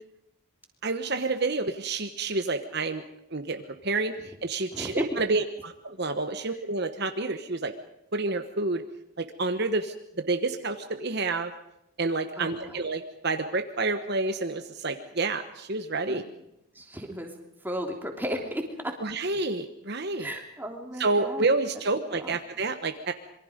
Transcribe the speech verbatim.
I wish I had a video because she she was like, "I'm I'm getting preparing," and she she didn't wanna be blah, blah, but she didn't put me on the top either. She was, like, putting her food, like, under the s the biggest couch that we have and, like, on the you know, like, by the brick fireplace, and it was just like, yeah, she was ready. She was fully prepared. Right, right. Oh my So, we gosh, always that's joke, like, after awesome. that, like, eh